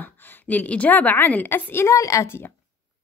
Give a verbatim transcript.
للإجابة عن الأسئلة الآتية.